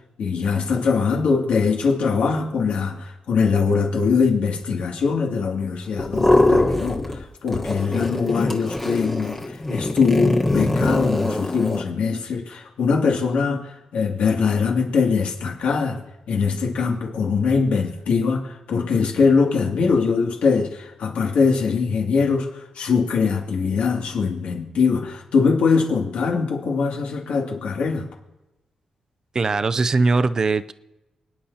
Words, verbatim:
y ya está trabajando, de hecho trabaja con, la, con el laboratorio de investigaciones de la Universidad Norte, porque él ganó varios premios, estuvo becado en los últimos semestres, una persona eh, verdaderamente destacada en este campo, con una inventiva, porque es que es lo que admiro yo de ustedes, aparte de ser ingenieros, su creatividad, su inventiva. ¿Tú me puedes contar un poco más acerca de tu carrera? Claro, sí, señor. De